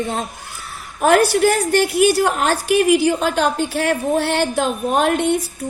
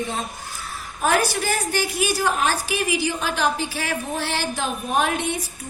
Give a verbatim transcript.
और स्टूडेंट्स देखिए जो आज के वीडियो का टॉपिक है वो है द वर्ल्ड इज टू